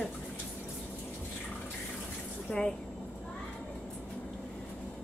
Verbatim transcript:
Okay.